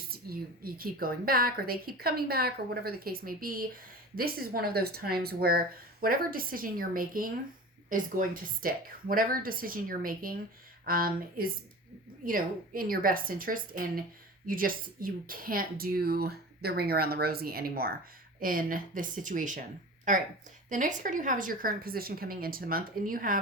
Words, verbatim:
you, you keep going back, or they keep coming back, or whatever the case may be. This is one of those times where whatever decision you're making is going to stick. Whatever decision you're making um, is, you know, in your best interest, and you just, you can't do the ring around the rosy anymore in this situation. All right. The next card you have is your current position coming into the month, and you have